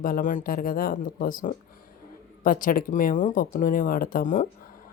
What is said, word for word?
బలం అంటారు కదా, అందుకోసం పచ్చడికి మేము పప్పు నూనె వాడతాము.